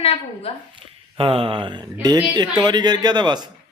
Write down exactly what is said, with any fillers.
ਨਾ ਪਊਗਾ। ਹਾਂ ਡੇਗ ਇੱਕ ਵਾਰੀ ਗਿਰ ਗਿਆ ਤਾਂ ਬਸ